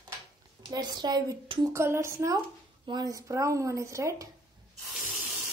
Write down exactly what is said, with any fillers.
Let's try with two colors now. One is brown, one is red.